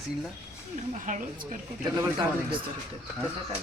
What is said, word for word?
त्यांना पण काढून देतात.